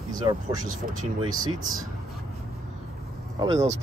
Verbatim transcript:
These are Porsche's fourteen way seats. Probably the most